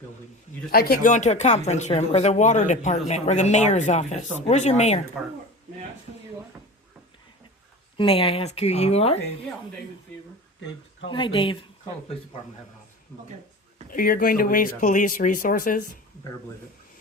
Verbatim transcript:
building. You just I can't go into a conference room or the water department or the mayor's office. Where's your mayor? May I ask who you are? May I ask who you are? Yeah, I'm David Fever. Dave, call Hi, Dave. Call the police department. Have an office. Okay. You're going to waste police resources? Better believe it.